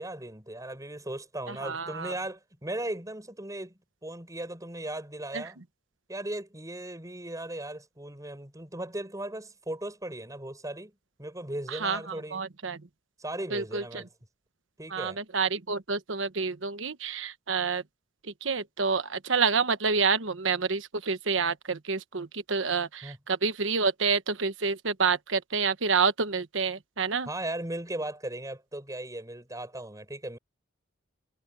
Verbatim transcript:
क्या दिन थे यार, अभी भी सोचता हूँ ना। तुमने हाँ। यार मेरा एकदम से तुमने फोन किया तो तुमने याद दिलाया। यार ये ये भी यार, यार स्कूल में हम तुम तुम्हारे तेरे तुम्हारे पास फोटोज पड़ी है ना बहुत सारी, मेरे को भेज देना हाँ यार हाँ, थोड़ी। बहुत सारी। सारी भेज बिल्कुल, देना मैं। चल। ठीक है। हाँ, मैं सारी फोटोज तुम्हें भेज दूंगी। अ, ठीक है, तो अच्छा लगा मतलब यार, मेमोरीज को फिर से याद करके स्कूल की। तो अ, हाँ कभी फ्री होते हैं तो फिर से इस पे बात करते हैं, या फिर आओ तो मिलते हैं, है ना। हाँ यार, मिल के बात करेंगे, अब तो क्या ही है, मिलते आता हूँ मैं, ठीक है।